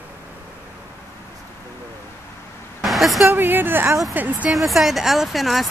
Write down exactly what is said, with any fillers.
Let's go over here to the elephant and stand beside the elephant, Austin.